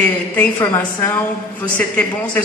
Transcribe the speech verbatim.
ter informação, você ter bons resultados.